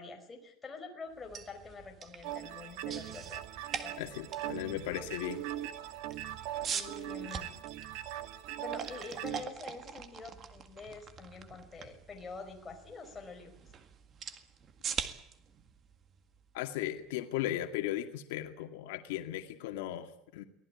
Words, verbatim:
y así. Tal vez le puedo preguntar que me recomienda algún de los dos. Así, bueno, me parece bien. Bueno, y, y en ese sentido, ¿lees también ponte periódico así o solo libros? Hace tiempo leía periódicos, pero como aquí en México no,